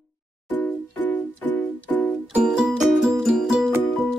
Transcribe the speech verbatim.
(no speech)